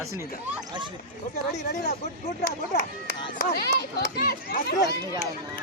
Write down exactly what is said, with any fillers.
అస్నిత okay ready ready రా good good రా good రా